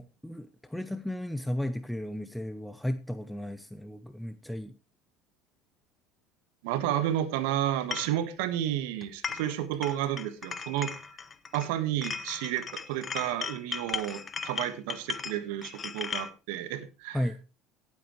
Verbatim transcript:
う取れたての上にさばいてくれるお店は入ったことないですね、僕。めっちゃいい。まだあるのかな、あの下北にそういう食堂があるんですよ。その朝に仕入れた取れたウニをさばいて出してくれる食堂があって、はい。